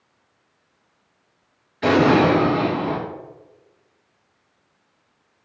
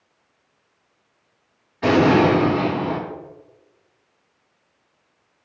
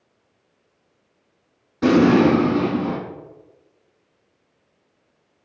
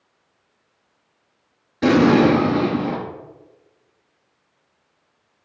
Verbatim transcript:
(no speech)